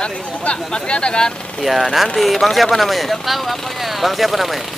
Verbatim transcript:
Nanti buka, pasti ada kan? Iya, nanti. Bang siapa namanya? Tidak tahu apanya. Bang siapa namanya?